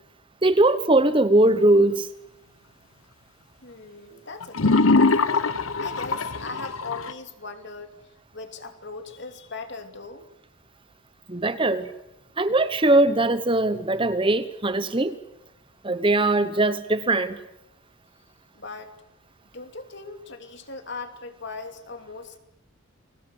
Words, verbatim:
They don't follow the old rules. Hmm, that's a good point. I guess I have always wondered which approach is better though. Better. I'm not sure there is a better way, honestly. Uh, they are just different. But don't you think traditional art requires a more